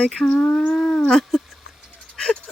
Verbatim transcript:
เลยค่ะ